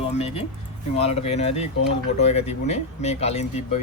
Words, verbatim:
මම මේකෙන් ඉතින් ඔයාලට පේනවා ඇති කොහොමද ෆොටෝ එක තිබුණේ මේ කලින් තිබ්බ